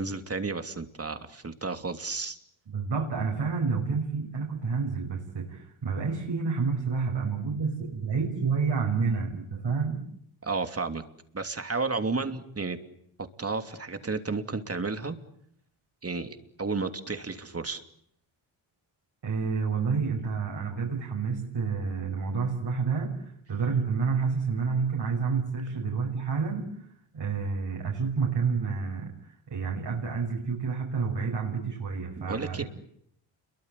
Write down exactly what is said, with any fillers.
انزل تاني بس انت قفلتها خالص. بالضبط، انا فعلا لو كان في انا كنت هنزل، بس ما بقاش في هنا حمام سباحه بقى موجود، بس بعيد شويه عننا، انت فاهم. اه فاهمك، بس حاول عموما يعني تحطها في الحاجات اللي انت ممكن تعملها، يعني اول ما تتيح لك الفرصة. إيه والله انت، انا بجد اتحمست آه، لموضوع السباحه ده، لدرجه ان انا حاسس ان انا ممكن عايز اعمل سيرش دلوقتي حالا، آه، اشوف مكان، آه، يعني ابدا انزل فيه كده حتى لو بعيد عن بيتي شويه. ف بقول لك ايه،